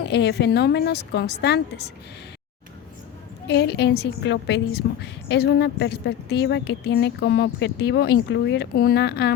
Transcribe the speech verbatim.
eh, fenómenos constantes. El enciclopedismo es una perspectiva que tiene como objetivo incluir una